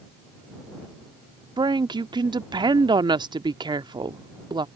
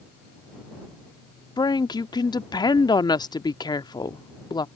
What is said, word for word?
Frank, you can depend on us to be careful, bluffed